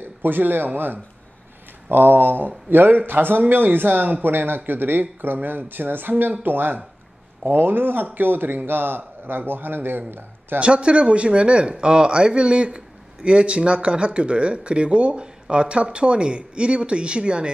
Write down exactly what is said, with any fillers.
보실 내용은 어, 열다섯 명 이상 보낸 학교들이 그러면 지난 삼 년 동안 어느 학교들인가 라고 하는 내용입니다. 자, 차트를 보시면은 어, 아이비리그에 진학한 학교들, 그리고 어, 탑 이십, 일 위부터 이십 위 안에